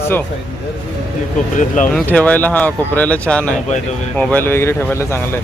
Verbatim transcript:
So कोपऱ्यात लावून ठेवायला, हा कोपऱ्याला छान आहे, मोबाईल वगैरे ठेवायला चांगलं आहे.